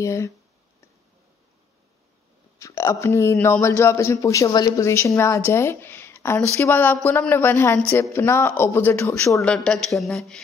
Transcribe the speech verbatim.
है अपनी नॉर्मल जो आप इसमें पुशअप वाली पोजीशन में आ जाए। एंड उसके बाद आपको ना अपने वन हैंड से अपना ऑपोजिट शोल्डर टच करना है।